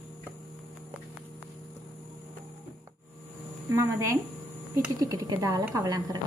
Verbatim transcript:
මම දැන් පිටි ටික ටික දාලා කවලම් කරගන්නවා.